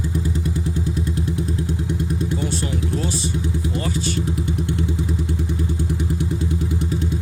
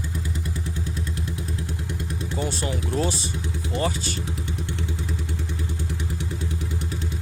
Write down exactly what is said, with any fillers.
com som grosso, forte.